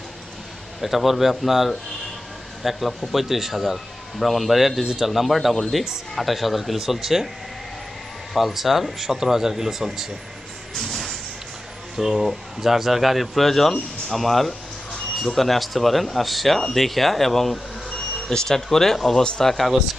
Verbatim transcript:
এটা পড়বে আপনার এক লক্ষ পঁয়ত্রিশ হাজার। ব্রাহ্মণবাড়িয়ার ডিজিটাল নাম্বার, ডাবল ডিস্ক, আঠাশ হাজার কিলো চলছে। পালসার সতেরো হাজার কিলো চলছে। তো যার যার গাড়ির প্রয়োজন আমার দোকানে আসতে পারেন, আসা দেখা এবং স্টার্ট করে অবস্থা কাগজ